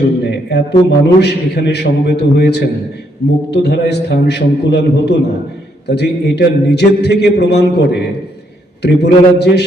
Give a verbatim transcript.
এত মানুষ এখানে সমবেত হয়েছেন, মুক্তধারায় স্থান সংকুলান হতো না। কাজে এটা নিজের থেকে প্রমাণ করে ত্রিপুরা রাজ্যের